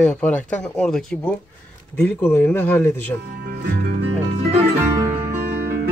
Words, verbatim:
yaparaktan oradaki bu delik olayını da halledeceğim. Evet.